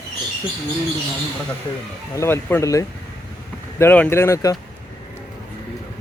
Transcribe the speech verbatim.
നല്ല വലിപ്പമുണ്ടല്ലേ? ഇതാണ് വണ്ടിയിൽ അങ്ങനെ വെക്കാം.